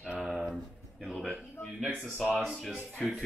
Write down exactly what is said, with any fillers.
um, in a little bit. Next to sauce, just two.